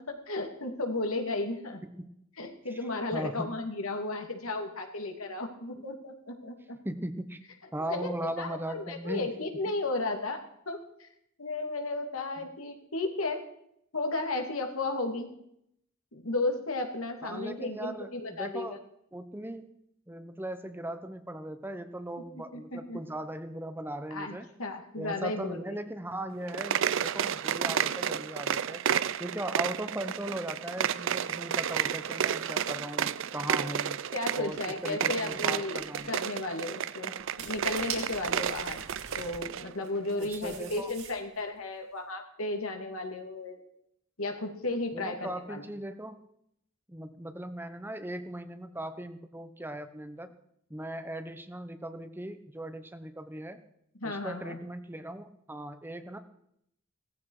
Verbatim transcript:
तो बोलेगा ही ना कि तुम्हारा हाँ, लड़का हाँ। वहाँ गिरा हुआ है, जाओ उठा के लेकर आओ। हाँ, मैंने वो उड़ा सुना मजाक पर मेरे को करने। यकीन नहीं हो रहा था। फिर मैंने वो कहा कि ठीक है, होगा, ऐसी अफवाह होगी, दोस्त है अपना, हाँ सामने लेकिन फेंक दी, यार खुद ही बता देखो, देगा। उतनी मतलब ऐसे गिरा तो नहीं पड़ा रहता, ये तो लोग ब- मतलब कुछ ज्यादा ही बुरा बना रहे हैं मुझे। अच्छा, ज्यादा ऐसा ही तो बोल नहीं है, रहे लेकिन हाँ ये है, देखो बुरी आदत है, गंदी आदत है, क्योंकि आउट ऑफ कंट्रोल हो जाता है, मुझे खुद नहीं पता होता कि मैं क्या कर रहा हूँ, कहाँ हूँ, क्या और सोचा है, किस तरीके कैसे से मैं बात कर रहा आगे हूँ। करने वाले हो उसको, निकलने कैसे वाले हो बाहर? तो मतलब वो जो उससे देखो, रिहेबिलिटेशन सेंटर है वहां पे जाने वाले हो, या खुद से ही देखो ट्राई करने काफी वाले हो? चीजें तो मत, मतलब मैंने ना एक महीने में काफी इम्प्रूव किया है अपने अंदर। मैं एडिशनल रिकवरी की, जो एडिक्शन रिकवरी है, हाँ उसका हाँ हाँ। ट्रीटमेंट ले रहा हूँ। हाँ एक ना